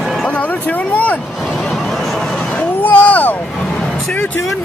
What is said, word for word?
Another two and one. Wow. Two, two and one.